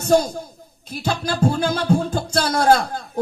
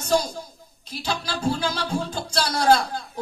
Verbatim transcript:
song kita na puna ma pun tok chanora